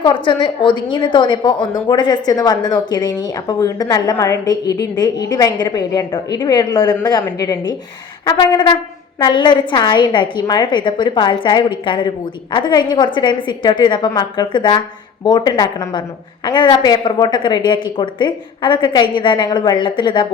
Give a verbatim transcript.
കുറച്ചൊന്ന് ഒതുങ്ങിന്ന് തോന്നിയപ്പോൾ ഒന്നും കൂടെ ജസ്റ്റ് ഒന്ന് വന്ന് നോക്കിയത് ഇനി. അപ്പോൾ വീണ്ടും നല്ല മഴ ഉണ്ട്, ഇടി ഉണ്ട്. ഇടി ഭയങ്കര പേടിയാണ് കേട്ടോ. ഇടി പേടിയുള്ളവരൊന്ന് കമൻറ്റ് ഇടണ്ടി. അപ്പോൾ അങ്ങനെതാ നല്ലൊരു ചായ ഉണ്ടാക്കി. മഴ പെയ്തപ്പോൾ ഒരു പാൽ ചായ കുടിക്കാനൊരു പൂതി. അത് കഴിഞ്ഞ് കുറച്ച് ടൈം സിറ്റ് ഔട്ട് ചെയ്തപ്പോൾ മക്കൾക്ക് ഇതാ ബോട്ട് ഉണ്ടാക്കണം പറഞ്ഞു. അങ്ങനെ ഇതാ പേപ്പർ ബോട്ടൊക്കെ റെഡിയാക്കി കൊടുത്ത് അതൊക്കെ കഴിഞ്ഞ് ഇതാ ഞങ്ങൾ വെള്ളത്തിൽ ഇതാ